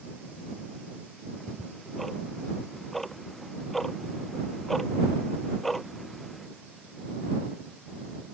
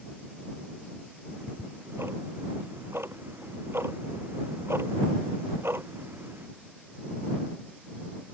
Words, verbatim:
(no speech)